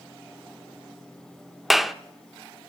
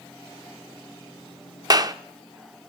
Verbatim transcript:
(no speech)